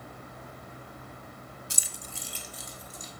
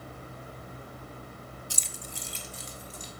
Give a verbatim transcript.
(no speech)